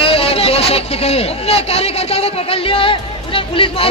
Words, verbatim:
अपने कार्यकर्ताओं को पकड़ लिया है, उन्हें पुलिस